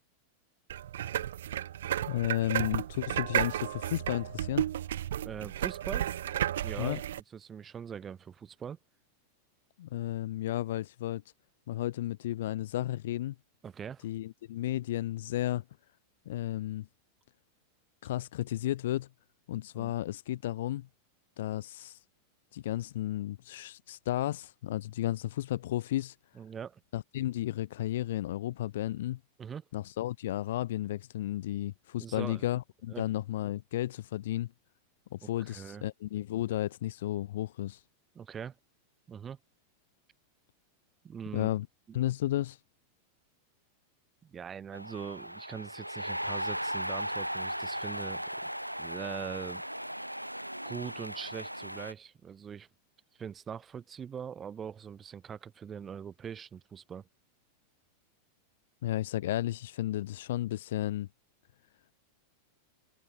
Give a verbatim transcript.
Ähm, tust du dich eigentlich so für Fußball interessieren? Äh, Fußball? Ja, ja. Ich interessiere mich schon sehr gern für Fußball. Ähm, ja, weil ich wollte mal heute mit dir über eine Sache reden, Okay. die in den Medien sehr ähm, krass kritisiert wird. Und zwar, es geht darum, dass die ganzen Sch- Stars, also die ganzen Fußballprofis, Ja. nachdem die ihre Karriere in Europa beenden, Mhm. nach Saudi-Arabien wechseln in die So, Fußballliga, um ja, dann nochmal Geld zu verdienen, obwohl das okay. äh, Niveau da jetzt nicht so hoch ist. Okay. Mhm. Mm, Ja, findest du das? ja, ein- also ich kann das jetzt nicht in ein paar Sätzen beantworten, wie ich das finde. Äh, gut und schlecht zugleich. Also ich finde es nachvollziehbar, aber auch so ein bisschen Kacke für den europäischen Fußball. Ja, ich sag ehrlich, ich finde das schon ein bisschen